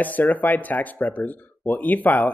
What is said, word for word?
Certified tax preppers will e-file